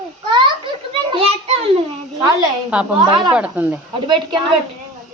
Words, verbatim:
పాపం భయపడుతుంది.